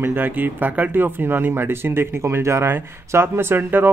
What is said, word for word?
मिल जाएगी। Faculty of यूनानी medicine देखने को मिल जा रहा है। साथ में सेंटर ऑफ